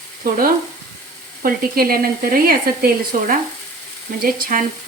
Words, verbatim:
थोडं पलटी केल्यानंतरही असं तेल सोडा, म्हणजे छान